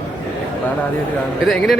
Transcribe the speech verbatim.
ഇത് എങ്ങനെയാണ്